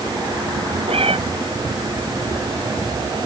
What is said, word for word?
(no speech)